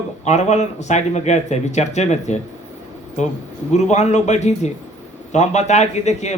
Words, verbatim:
Arwal side में गए थे, अभी चर्चे में थे, तो गुरुबान लोग बैठी थी, तो हम बताया कि देखिए